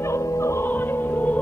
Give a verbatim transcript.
(no speech)